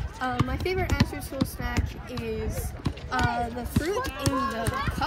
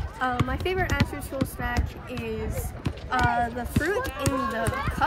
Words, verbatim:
Uh, my favorite after school snack is uh, the fruit in the cup.